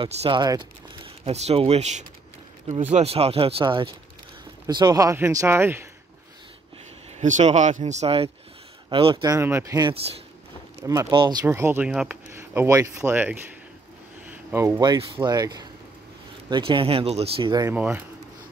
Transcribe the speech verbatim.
outside. I still wish it was less hot outside. It's so hot inside. It's so hot inside. I looked down at my pants and my balls were holding up a white flag. A white flag. They can't handle this heat anymore.